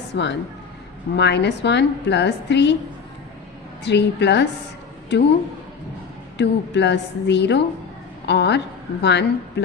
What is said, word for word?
one, minus one plus three, three plus two, two plus zero, or one plus